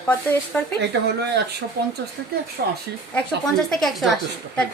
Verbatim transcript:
কত square feet? এটা হলো একশো পঞ্চাশ থেকে একশো আশি। একশো পঞ্চাশ থেকে একশো আশি।